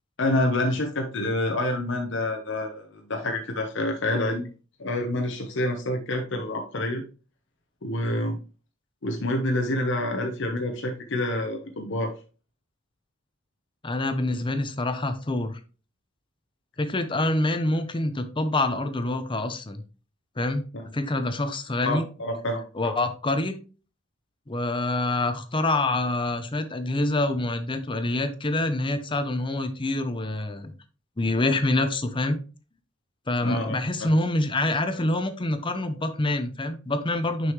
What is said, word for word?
انا انا شايف كابت ايرون مان ده ده ده حاجه كده خ- خيال علمي. ايرون مان الشخصيه نفسها الكاركتر عبقريه. و... واسمه ابن الذين ده عارف يعملها بشكل كده جبار. انا بالنسبه لي الصراحه ثور. فكره ايرون مان ممكن تطبق على ارض الواقع اصلا، فاهم الفكره؟ ده شخص اه غني اه فاهم. وعبقري، واخترع آه، شويه اجهزه ومعدات واليات كده ان هي تساعده ان هو يطير و... ويحمي نفسه، فاهم؟ اه اه فبحس ان فاهم. هو مش عا- عارف اللي هو ممكن نقارنه بباتمان، فاهم؟ باتمان برضو